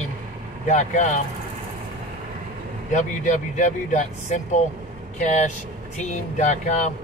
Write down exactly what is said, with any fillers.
dot com, w w w dot simple cash team dot com.